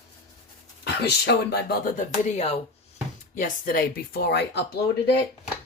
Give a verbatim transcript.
I was showing my mother the video yesterday before I uploaded it.